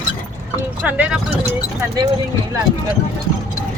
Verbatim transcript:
Sunday ਦਾ Sunday ਵਾਲੀ ਨਹੀਂ ਲੱਗਦੀ ਗਰਮੀ